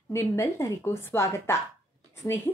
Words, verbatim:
ನಿಮ್ಮೆಲ್ಲರಿಗೂ ಸ್ವಾಗತ. ಸ್ನೇಹಿತರೆ,